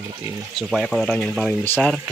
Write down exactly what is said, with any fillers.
seperti ini supaya kotoran yang paling besar